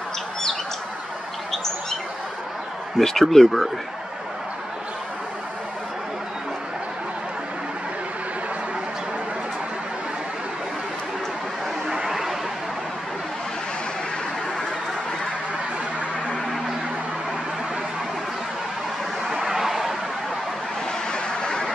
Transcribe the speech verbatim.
Mister Bluebird.